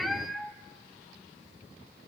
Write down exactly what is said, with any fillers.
(no speech)